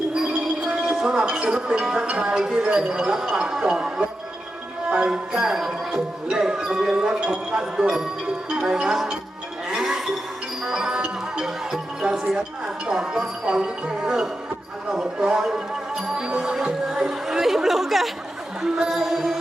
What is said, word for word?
สำหรับศิลปินท่านใดที่ได้รับบัตรจอดรถไปแจ้งเลขทะเบียนรถของท่านด้วยไม่งั้นจะเสียค่าจอดรถก่อนลิเกเลิกพันละหกร้อยรีบลุกอะ